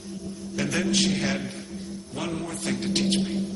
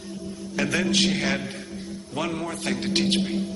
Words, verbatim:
And then she had one more thing to teach me.